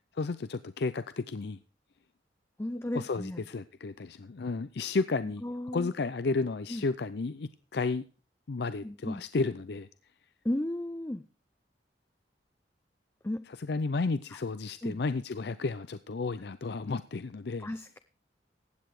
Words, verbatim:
そうするとちょっと計画的にほんとお掃除手ですね。伝ってくれたりします。うん、いっしゅうかんあにお小あ。遣いあげるのはいっうん。しゅうかんにいっかいまでうんうん。ってはしてるので、うーん。うん。さすがに毎日掃除しうん。て毎日ごひゃくえんはちょっと多いなとは思っているので、確か